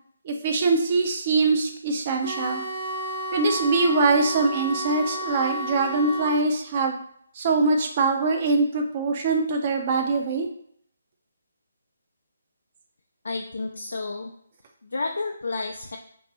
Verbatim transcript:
efficiency seems essential. Could this be why some insects, like dragonflies, have so much power in proportion to their body weight? I think so. Dragonflies